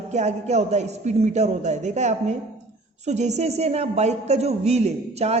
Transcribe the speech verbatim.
के आगे क्या होता है, स्पीड मीटर होता है, देखा है आपने। सो जैसे जैसे ना बाइक का जो व्हील है, चाक